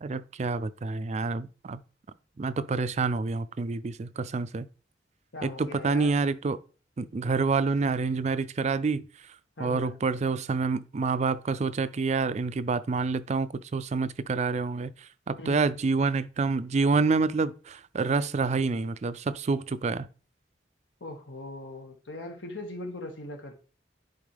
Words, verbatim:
अरे अब क्या बताएं यार। अब अब मैं तो परेशान हो गया हूँ अपनी बीवी से, कसम से। क्या एक हो तो गया पता नहीं यार। यार, एक तो घर वालों ने अरेंज मैरिज करा दी। और अच्छा। ऊपर से उस समय माँ बाप का सोचा कि यार इनकी बात मान लेता हूँ, कुछ सोच समझ के करा रहे होंगे। अब तो हम्म। यार जीवन एकदम, जीवन में मतलब रस रहा ही नहीं, मतलब सब सूख चुका है। ओहो। तो यार फिर से जीवन को रसीला कर।